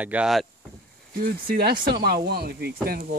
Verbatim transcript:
I got. Dude, see, that's something I want with the extendable.